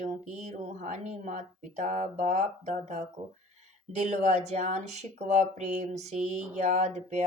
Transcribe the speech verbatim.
की रूहानी माता पिता बाप दादा को दिलवा जान शिकवा प्रेम से याद प्यार